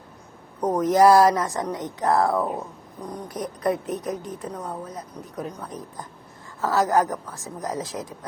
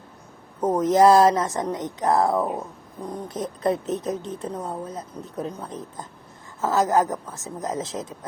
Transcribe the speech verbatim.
Kuya, nasan na ikaw? Yung caretaker dito nawawala, hindi ko rin makita. Ang aga-aga pa kasi mag-alas siyete pa.